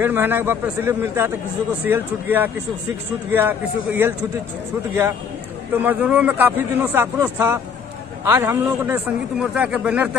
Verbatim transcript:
डेढ़ महीना के बाद पे स्लिप मिलता है तो किसी को सी एल छूट गया, किसी को सिक्स छूट गया, किसी को ई एल छूट छूट गया। तो मजदूरों में काफी दिनों से आक्रोश था। आज हम लोगों ने संयुक्त मोर्चा के बैनर